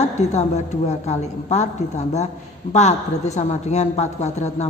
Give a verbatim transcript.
ditambah dua kali empat ditambah empat, berarti sama dengan empat kuadrat enam